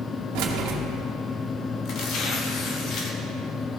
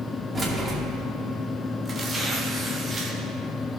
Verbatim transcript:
(no speech)